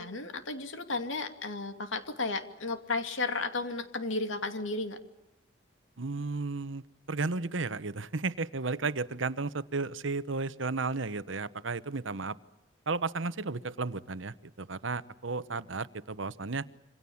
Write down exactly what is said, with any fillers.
Atau justru tanda, eee, Kakak tuh kayak nge-pressure atau neken diri Kakak sendiri nggak? Mmm, tergantung juga ya, Kak, gitu. Balik lagi ya, tergantung seti situasionalnya gitu ya, apakah itu minta maaf. Kalau pasangan sih lebih ke kelembutan ya gitu, karena aku sadar gitu bahwasannya